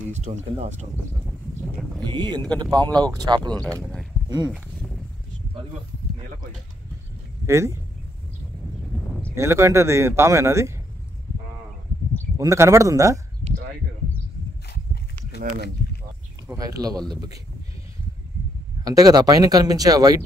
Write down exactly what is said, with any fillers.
ఈ స్టోన్ కింద ఆ స్టోన్ కింద ఈ ఎందుకంటే పాములాగా ఒక చేపలు ఉంటాయి అందుకని. ఏది నీళ్ళకొయ్య అంటే అది పామేనా? అది ఉందా, కనబడుతుందా? వైట్ లో వాళ్ళ దెబ్బకి అంతే కదా. పైన కనిపించే వైట్